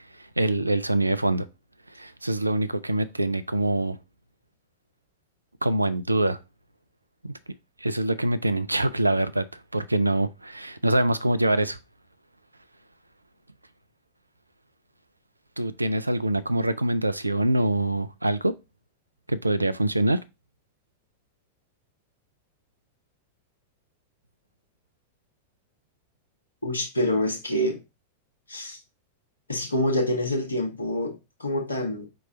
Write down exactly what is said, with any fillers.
el, el sonido de fondo. Eso es lo único que me tiene como, como en duda. Eso es lo que me tiene en shock, la verdad, porque no, no sabemos cómo llevar eso. ¿Tú tienes alguna como recomendación o algo que podría funcionar? Uy, pero es que, es que como ya tienes el tiempo como tan